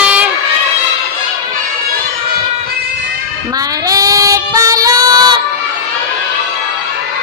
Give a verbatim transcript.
Mare